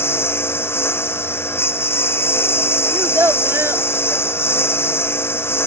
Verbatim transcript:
You go, girl.